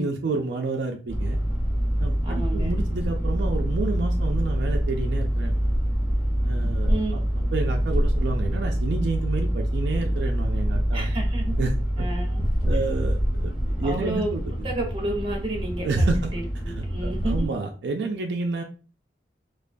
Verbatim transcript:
வந்து ஒரு மாணவராக இருப்பீங்க. முடிச்சதுக்கப்புறமா ஒரு மூணு மாதம் வந்து நான் வேலை தேடினே இருக்கிறேன். அப்போ எங்கள் அக்கா கூட சொல்லுவாங்க, என்னடா சினி ஜெயந்தி மாதிரி படிச்சுக்கினே இருக்கிறேன்னுவாங்க எங்கள் அக்கா. ஆமாம், என்னன்னு கேட்டிங்கன்னா